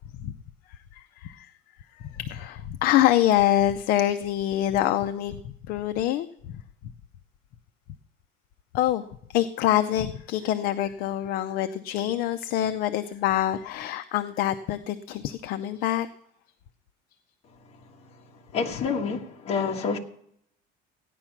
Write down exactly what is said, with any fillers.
Ah, yes, there's the, the ultimate brooding. Oh, a classic. You can never go wrong with Jane Austen. What is about um that book that keeps you coming back? It's Louis, the social